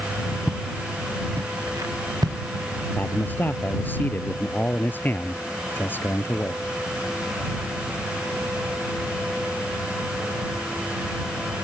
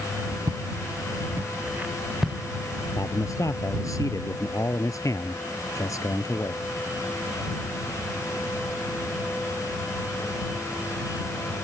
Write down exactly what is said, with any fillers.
Papa Mustafa was seated with an awl in his hand, just going to work.